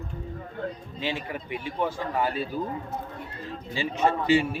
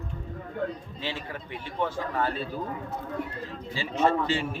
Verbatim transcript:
నేను ఇక్కడ పెళ్లి కోసం రాలేదు, నేను క్షత్రియుడిని,